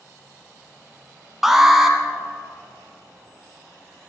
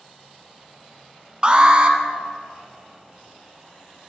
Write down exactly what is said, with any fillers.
(no speech)